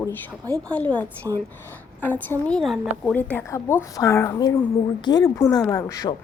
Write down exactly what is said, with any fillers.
করি সবাই ভালো আছেন। আজ আমি রান্না করে দেখাবো ফার্মের মুরগির ভুনা মাংস।